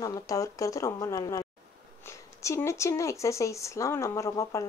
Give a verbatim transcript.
நம்ம தவிர்க்கிறது ரொம்ப நல்லது. சின்ன சின்ன எக்ஸசைஸ்லாம் நம்ம ரொம்ப பண்ணலாம்.